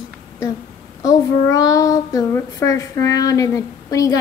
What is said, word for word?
the overall, the first round, and the what do you got?